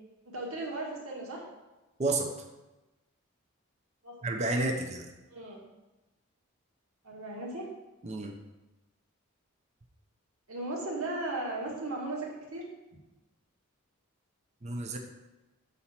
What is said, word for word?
انت قلت لي صغير في السن صح؟ وسط. وسط. اربعيناتي كده. امم أربعيناتي. امم الممثل ده مثل مع منى زكي كتير؟ منى زكي